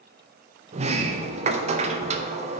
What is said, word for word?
(no speech)